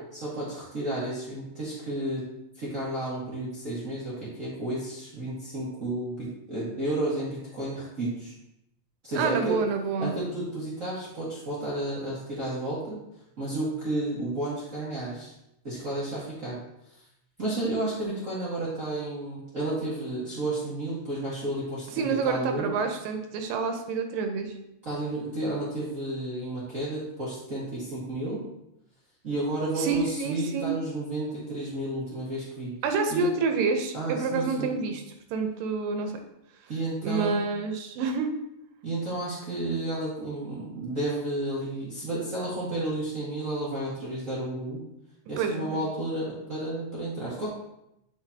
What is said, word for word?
Só podes retirar esses vinte, tens que ficar lá um período de seis meses, ou o que é que é, com esses vinte e cinco bit- eh, euros em Bitcoin retidos. Ou seja, Ah, na boa, aquele, na boa. aquele que tu depositares, podes voltar a, a retirar de volta, mas o que o bónus que ganhares, tens que lá deixar ficar. Mas eu acho que a Bitcoin agora está em. Ela teve. Chegou aos cem mil, depois baixou ali para os Sim, setenta mas e agora tal está para mil. baixo, tenho que deixar lá subir outra vez. Está ali no- te- ela teve em uma queda para os setenta e cinco mil e agora voltou a Sim, sim, subir, está nos sim. noventa e três mil, a última vez que vi. Ah, já subiu E, outra vez. ah, Eu por subiu, acaso não tenho subiu. visto, portanto não sei. E então, Mas. e então acho que ela hum, deve ali. Se, se ela romper ali os cem mil, ela vai outra vez dar o. Essa é Pois uma boa vai. altura para, para entrar.